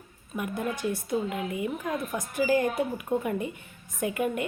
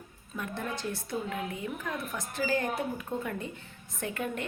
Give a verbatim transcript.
మర్దన చేస్తూ ఉండండి. ఏం కాదు, ఫస్ట్ డే అయితే ముట్టుకోకండి, సెకండ్ డే